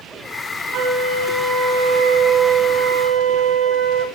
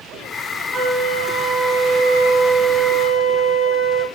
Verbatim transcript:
(no speech)